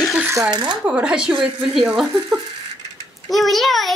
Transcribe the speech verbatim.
И пускаем, он поворачивает влево. И влево,